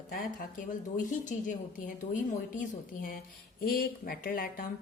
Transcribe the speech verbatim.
बताया था केवल दो ही चीजें होती हैं, दो ही मोइटीज होती हैं, एक मेटल एटम